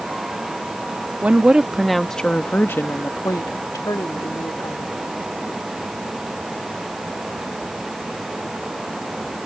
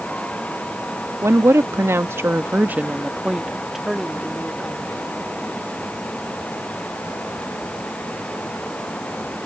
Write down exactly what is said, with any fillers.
One would have pronounced her a virgin on the point of turning the new life.